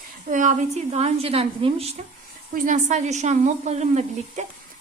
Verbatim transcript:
ÖABT'yi daha önceden dinlemiştim. Bu yüzden sadece şu an notlarımla birlikte